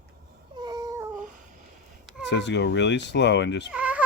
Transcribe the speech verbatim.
It says go really slow and just